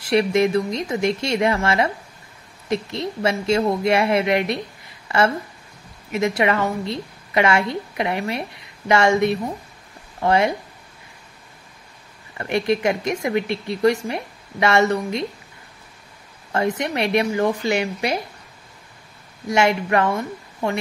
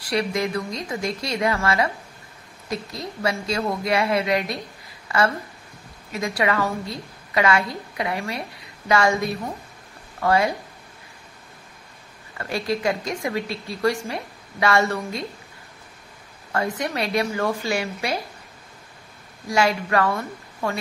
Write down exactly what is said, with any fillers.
Shape दे दूंगी। तो देखिए इधर हमारा टिक्की बनके हो गया है रेडी। अब इधर चढ़ाऊंगी कढ़ाई, कढ़ाई में डाल दी हूँ ऑयल। अब एक एक करके सभी टिक्की को इसमें डाल दूंगी और इसे मीडियम लो फ्लेम पे लाइट ब्राउन